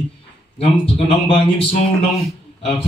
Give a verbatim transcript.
ngam nang ba ngim snow nang